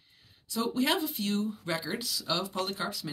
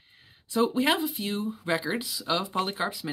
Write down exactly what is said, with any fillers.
So we have a few records of Polycarp's